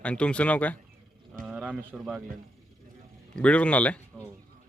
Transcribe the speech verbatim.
आणि तुमचं नाव काय? रामेश्वर बागले. बीडवरून आलाय? हो.